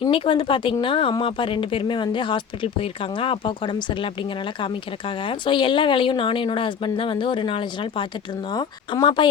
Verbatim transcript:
இன்றைக்கி வந்து பார்த்திங்கன்னா அம்மா அப்பா ரெண்டு பேருமே வந்து ஹாஸ்பிட்டல் போயிருக்காங்க. அப்பாவுக்கு உடம்பு சரியில்லை அப்படிங்கிறனால காமிக்கிறக்காக. ஸோ எல்லா வேலையும் நானும் என்னோட ஹஸ்பண்ட் தான் வந்து ஒரு நாலஞ்சு நாள் பார்த்துட்டு இருந்தோம். அம்மா அப்பா